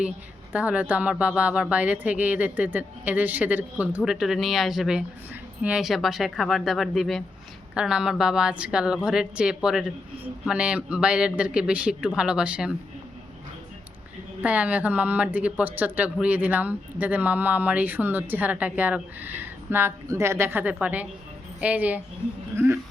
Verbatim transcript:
তাহলে তো আমার বাবা আবার বাইরে থেকে এদের এদের সেদের ধরে টরে নিয়ে আসবে, নিয়ে এসে বাসায় খাবার দাবার দিবে। কারণ আমার বাবা আজকাল ঘরের চেয়ে পরের মানে বাইরেরদেরকে বেশি একটু ভালোবাসেন। তাই আমি এখন মাম্মার দিকে পশ্চাৎটা ঘুরিয়ে দিলাম, যাতে মাম্মা আমার এই সুন্দর চেহারাটাকে আর না দেখাতে পারে। এই যে